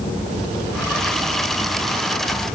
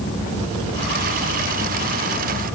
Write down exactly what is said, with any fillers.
(no speech)